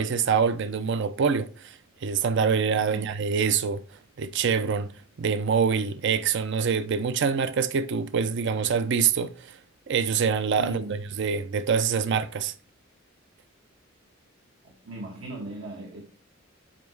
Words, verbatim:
se estaba volviendo un monopolio. Standard Oil era dueña de eso, de Chevron, de Mobil, Exxon, no sé, de muchas marcas que tú, pues, digamos, has visto. Ellos eran la- los dueños de, de todas esas marcas. Me imagino, nena,